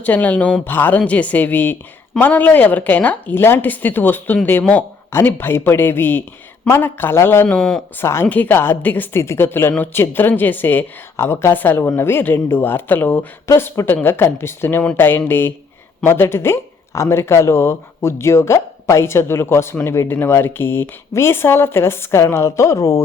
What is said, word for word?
ఆలోచనలను భారం చేసేవి, మనలో ఎవరికైనా ఇలాంటి స్థితి వస్తుందేమో అని భయపడేవి, మన కలలను, సాంఘిక ఆర్థిక స్థితిగతులను ఛిద్రం చేసే అవకాశాలు ఉన్నవి రెండు వార్తలు ప్రస్ఫుటంగా కనిపిస్తూనే ఉంటాయండి. మొదటిది, అమెరికాలో ఉద్యోగ పై చదువుల కోసమని వెళ్ళిన వారికి వీసాల తిరస్కరణలతో రోజు